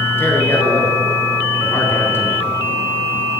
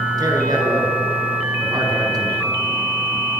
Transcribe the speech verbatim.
Terry, you gotta look. Hard to have to.